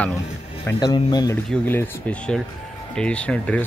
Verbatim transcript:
pantaloon pantaloon में लड़कियों के लिए स्पेशल ट्रेडिशनल ड्रेस